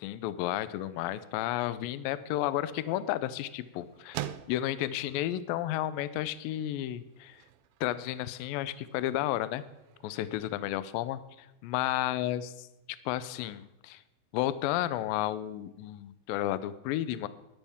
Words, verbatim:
tem dublar e tudo mais pra vir, né? Porque eu agora fiquei com vontade de assistir, pô. E eu não entendo chinês, então realmente eu acho que traduzindo assim, eu acho que ficaria da hora, né? Com certeza da melhor forma. Mas, tipo assim, voltando ao ao história lá do Creed, mano.